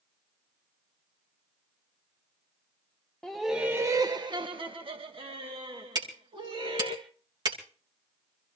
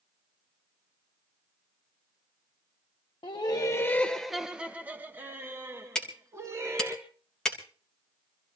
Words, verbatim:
(no speech)